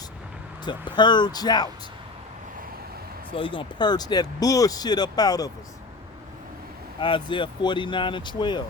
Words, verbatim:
to purge out. So he's going to purge that bullshit up out of us. Isaiah forty-nine and twelve.